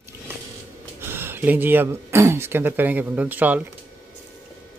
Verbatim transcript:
लीजिए अब इसके अंदर करेंगे विंडो इंस्टॉल।